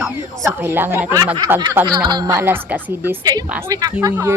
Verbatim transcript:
So, kailangan natin magpagpag ng malas kasi this past few years